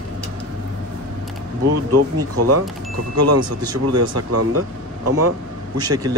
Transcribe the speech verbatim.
Bu Dog Nikola, Coca-Cola'nın satışı burada yasaklandı. Ama bu şekilde